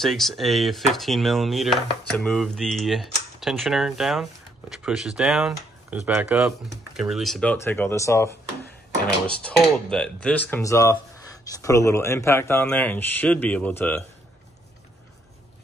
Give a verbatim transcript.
Takes a fifteen millimeter to move the tensioner down, which pushes down, goes back up. You can release the belt, take all this off. And I was told that this comes off, just put a little impact on there and should be able to